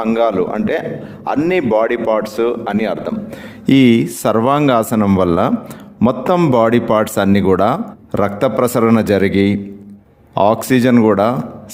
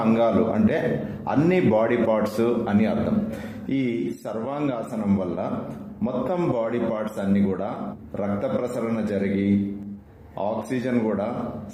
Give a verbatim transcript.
అంగాలు అంటే అన్ని బాడీ పార్ట్స్ అని అర్థం. ఈ సర్వాంగాసనం వల్ల మొత్తం బాడీ పార్ట్స్ అన్నీ కూడా రక్త ప్రసరణ జరిగి ఆక్సిజన్ కూడా